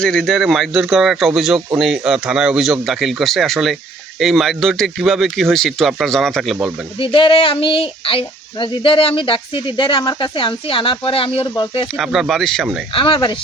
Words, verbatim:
হৃদয়ের মারধর করার একটা অভিযোগ উনি থানায় অভিযোগ দাখিল করছে। আসলে এই মারধরটি কিভাবে কি হয়েছে একটু আপনার জানা থাকলে বলবেন। হৃদয়ে আমি হৃদয়ে আমি ডাকছি, হৃদয়ে আমার কাছে আনছি, আনার পরে আমি ওর বলতে আছি আপনার বাড়ির সামনে, আমার বাড়ির